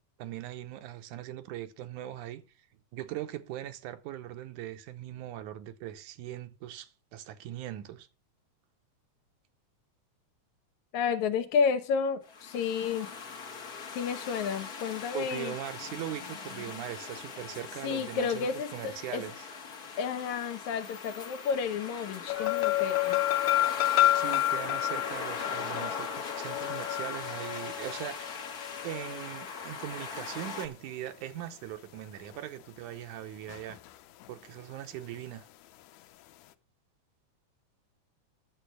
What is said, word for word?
también ahí nue- ah, están haciendo proyectos nuevos ahí. Yo creo que pueden estar por el orden de ese mismo valor de trescientos hasta quinientos. La verdad es que eso sí, sí me suena. Cuéntame. Corridomar, sí lo ubicas, Corridomar está súper cerca de los Sí, demás creo que ese centros es, es, comerciales. ajá, exacto, está como por el Movich, que es un hotel. Sí, queda más cerca de los, de los demás centros centros comerciales. Ahí, o sea, en, en comunicación, conectividad, es más, te lo recomendaría para que tú te vayas a vivir allá, porque esa zona sí es divina.